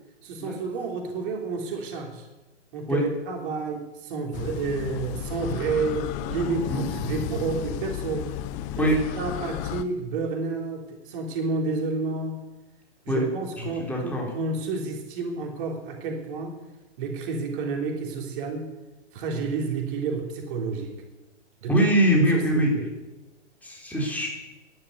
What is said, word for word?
se sont souvent retrouvés en surcharge, en oui. télétravail, sans, euh, sans vrai pro et perso. Oui. Fatigue, burn-out, sentiment d'isolement. Oui, je pense qu'on on sous-estime encore à quel point les crises économiques et sociales fragilisent l'équilibre psychologique. Oui, oui, oui, oui. C'est